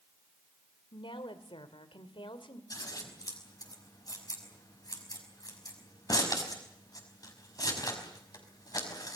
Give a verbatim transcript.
No observer can fail to...